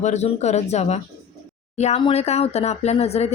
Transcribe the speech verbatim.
आवर्जून करत जावा. यामुळे काय होतं ना, आपल्या नजरेत